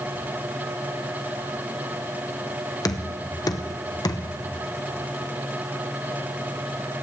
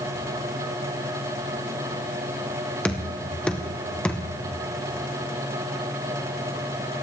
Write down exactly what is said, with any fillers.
(no speech)